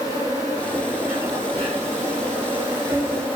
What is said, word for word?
(no speech)